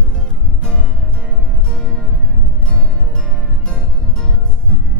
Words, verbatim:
(no speech)